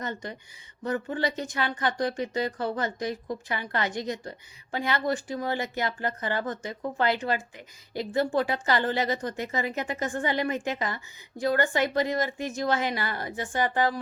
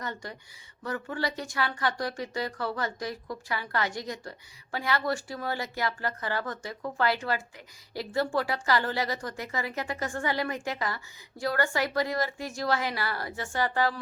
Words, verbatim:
घालतोय, भरपूर लकी छान खातोय पितोय खाऊ घालतोय, खूप छान काळजी घेतोय, पण ह्या गोष्टीमुळे लकी आपला खराब होतोय. खूप वाईट वाटते, एकदम पोटात कालवल्यागत होते. कारण की आता कसं झालं माहिती आहे का, जेवढं सई परीवरती जीव आहे ना, जसं आता